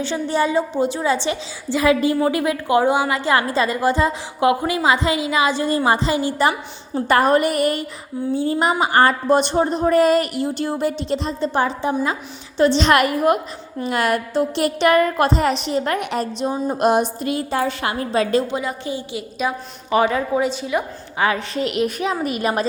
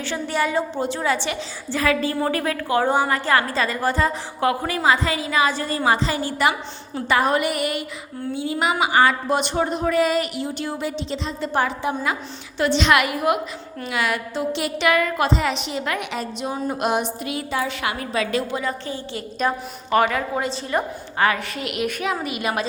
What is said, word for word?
Motivation দেওয়ার লোক প্রচুর আছে, যারা ডিমোটিভেট করো আমাকে, আমি তাদের কথা কখনোই মাথায় নিই না। আর যদি মাথায় নিতাম তাহলে এই মিনিমাম আট বছর ধরে ইউটিউবে টিকে থাকতে পারতাম না। তো যাই হোক, তো কেকটার কথায় আসি এবার। একজন স্ত্রী তার স্বামীর বার্থডে উপলক্ষে এই কেকটা অর্ডার করেছিল, আর সে এসে আমাদের ইলামবাজার